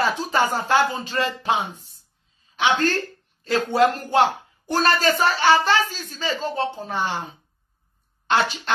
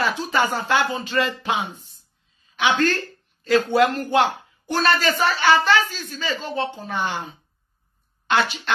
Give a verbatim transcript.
two thousand five hundred pounds. Abi, ekuemwa. Una decide, after six, you may go work on a, a